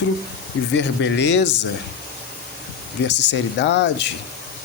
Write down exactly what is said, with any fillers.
e ver beleza, ver sinceridade,